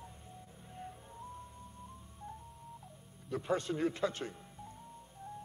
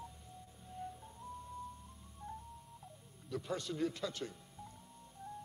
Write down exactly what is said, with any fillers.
The person you're touching